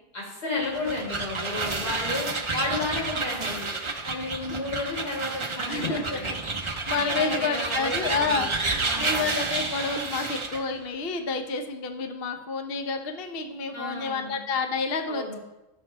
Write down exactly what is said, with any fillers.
అస్సలు ఎళ్ళకూడదండి బాబు. వాళ్ళు వాడు బానే ఉంటాడండి. కానీ మూడు రోజుల తర్వాత మనమేది పడతారు. మేమన్నది గొడవలు మాకు ఎక్కువైనాయి. దయచేసి ఇంక మీరు మాకు ఫోన్ చేయగాకనే మీకు మేము ఫోన్ చేయమన్నట్టు ఆ డైలాగులు వచ్చాయి.